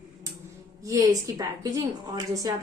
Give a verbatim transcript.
ये इसकी पैकेजिंग, और जैसे आप